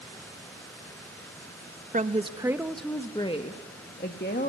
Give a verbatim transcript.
From his cradle to his grave, a gale